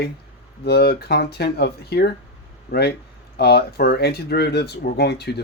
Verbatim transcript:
the content of here, right? Uh, for antiderivatives, we're going to